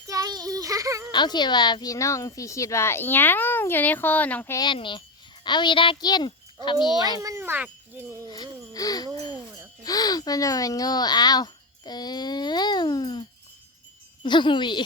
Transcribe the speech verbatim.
ใจเอาคิดว่าพี่น้องสิคิดว่ายังอยู่ในคอน้องแพนนี่เอาวีดากินโอ้ยมันหมัดอยู่นู่นมันเป็นงูอ้าวเออน้องวี